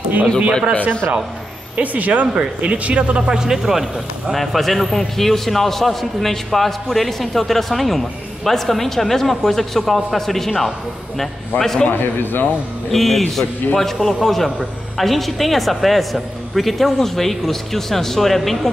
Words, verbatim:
e envia para a central. Esse jumper, ele tira toda a parte eletrônica, né, fazendo com que o sinal só simplesmente passe por ele sem ter alteração nenhuma. Basicamente é a mesma coisa que se o carro ficasse original, né? Vai Mas como... uma revisão, isso, aqui. Pode colocar o jumper. A gente tem essa peça porque tem alguns veículos que o sensor é bem